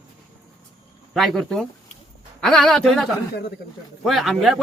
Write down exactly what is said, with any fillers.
try करतो हांगा हांगा थंय नाका पळय आमगे